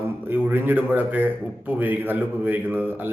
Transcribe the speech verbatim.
ഈ ഉഴിഞ്ഞിടുമ്പോഴൊക്കെ ഉപ്പ് ഉപയോഗിക്കും, കല്ലുപ്പ് ഉപയോഗിക്കുന്നത്